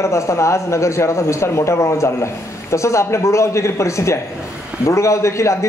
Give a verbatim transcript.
करत असताना आज नगर शहराचा विस्तार मोठ्या प्रमाणात झालेला आहे. तसंच आपल्या बुडगाव देखील परिस्थिती आहे. बुडगाव देखील अगदी